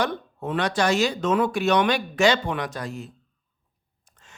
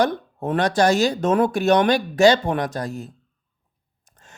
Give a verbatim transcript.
होना चाहिए, दोनों क्रियाओं में गैप होना चाहिए।